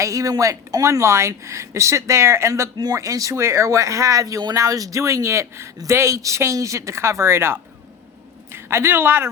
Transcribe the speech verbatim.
I even went online to sit there and look more into it or what have you. When I was doing it, they changed it to cover it up. I did a lot of